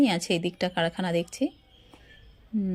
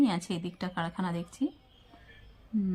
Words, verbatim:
আছে, এই দিকটা কারখানা দেখছি।